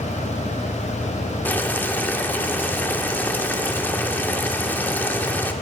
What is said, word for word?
(no speech)